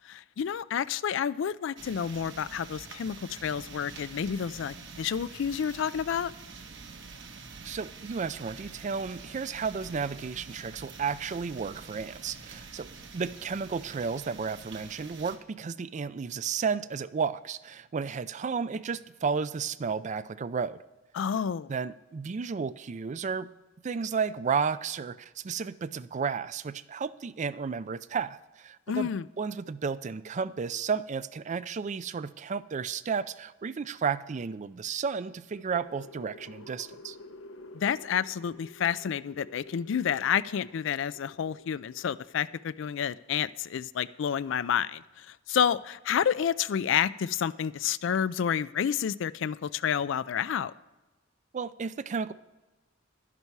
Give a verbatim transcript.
You know, actually, I would like to know more about how those chemical trails work and maybe those like visual cues you were talking about. So, you asked for more detail, and here's how those navigation tricks will actually work for ants. So, the chemical trails that were aforementioned work because the ant leaves a scent as it walks. When it heads home, it just follows the smell back like a road. Oh, Then, visual cues are things like rocks or specific bits of grass, which help the ant remember its path. The mm, ones with the built in compass, some ants can actually sort of count their steps or even track the angle of the sun to figure out both direction and distance. that's absolutely fascinating that they can do that. I can't do that as a whole human. So the fact that they're doing it at ants is like blowing my mind. So, how do ants react if something disturbs or erases their chemical trail while they're out? Well, if the chemical